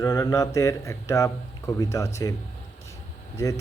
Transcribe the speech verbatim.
রবীন্দ্রনাথের একটা কবিতা আছে যে